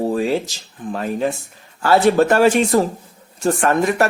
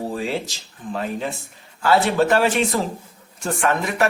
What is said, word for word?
OH minus. આ જે બતાવે છે એ શું? તો સાંદ્રતા